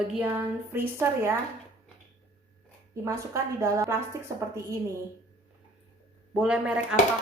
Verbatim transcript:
Bagian freezer ya, dimasukkan di dalam plastik seperti ini. Boleh merek apa